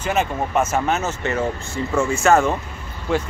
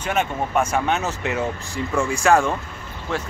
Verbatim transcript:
Funciona como pasamanos, pero pues, improvisado. Pues